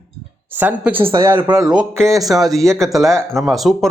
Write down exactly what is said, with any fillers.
Sun pictures தயாரிப்பில் லோகேஷ் ராஜ் இயக்கத்தில் நம்ம சூப்பர்